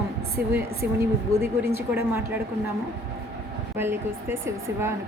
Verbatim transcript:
శివు శివుని విభూతి గురించి కూడా మాట్లాడుకున్నాము. వల్లికి వస్తే శివ శివ